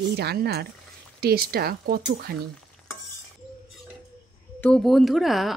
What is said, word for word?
এই রান্নার টেস্টটা কতখানি। তো বন্ধুরা,